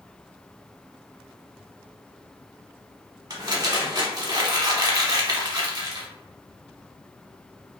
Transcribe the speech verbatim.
(no speech)